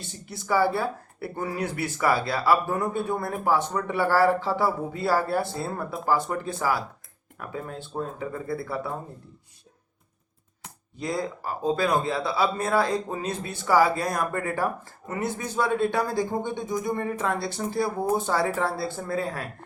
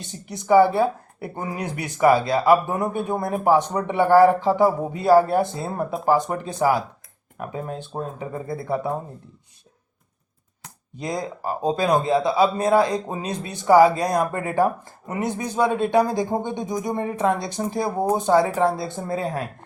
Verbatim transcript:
इक्कीस का आ गया, एक उन्नीस बीस का आ गया। अब दोनों पे जो मैंने पासवर्ड लगाया रखा था वो भी आ गया सेम, मतलब पासवर्ड के साथ। यहाँ पे मैं इसको एंटर करके दिखाता हूँ, नीतीश, ये ओपन हो गया। तो अब मेरा एक उन्नीस बीस का आ गया यहाँ पे डेटा। उन्नीस बीस वाले डेटा में देखोगे तो जो जो मेरे ट्रांजेक्शन थे वो सारे ट्रांजेक्शन मेरे हैं।